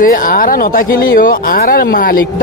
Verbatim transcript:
আর নতা কিলিও আর মালিক